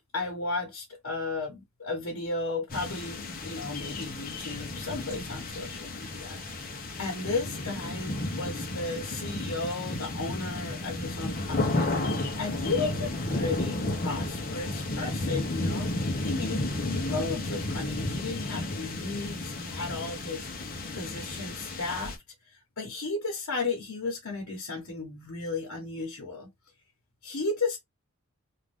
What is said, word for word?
I watched a, a video, probably, you know, maybe YouTube, someplace on social media. And this guy was the C E O, the owner of his own company. And he was a pretty prosperous person, you know. He made loads of money. He didn't have any needs, had all of his positions staffed. But he decided he was going to do something really unusual. He just